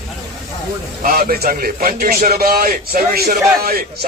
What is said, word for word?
हा नाही चांगले पंचवीसशे रुपये सव्वीसशे रुपये